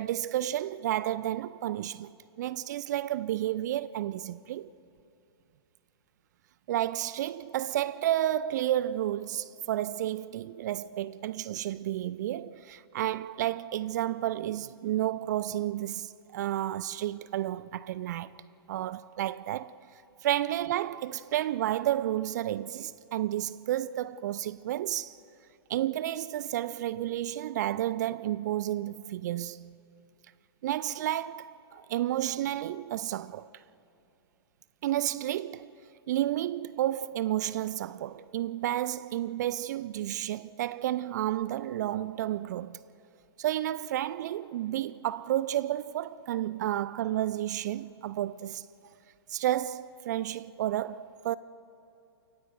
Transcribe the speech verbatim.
discussion rather than a punishment. Next is like a behavior and discipline. Like strict, a set uh, clear rules for a safety, respect, and social behavior. And like example is no crossing this uh, street alone at a night or like that. Friendly, like explain why the rules are exist and discuss the consequence. Encourage the self-regulation rather than imposing the fears. Next, like emotionally a support. In a strict limit of emotional support impairs impulsive decision that can harm the long-term growth. So, in a friendly, be approachable for con- uh, conversation about this stress, friendship, or a